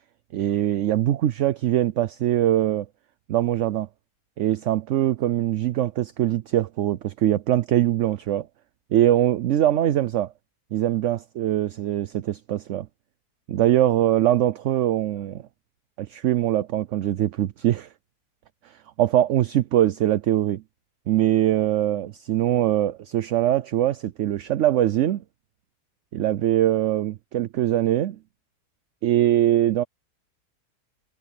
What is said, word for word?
Et il y a beaucoup de chats qui viennent passer euh, dans mon jardin. Et c'est un peu comme une gigantesque litière pour eux, parce qu'il y a plein de cailloux blancs, tu vois. Et on, bizarrement, ils aiment ça. Ils aiment bien euh, ce- cet espace-là. D'ailleurs, euh, l'un d'entre eux ont- a tué mon lapin quand j'étais plus petit. Enfin, on suppose, c'est la théorie. Mais euh, sinon, euh, ce chat-là, tu vois, c'était le chat de la voisine. Il avait euh, quelques années. Et dans